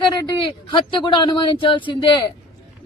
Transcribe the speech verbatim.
రెడ్డి హత్య కూడా అనుమానించాల్సిందే.